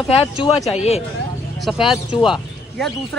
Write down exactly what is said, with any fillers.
सफेद चूहा चाहिए, सफेद चूहा या दूसरा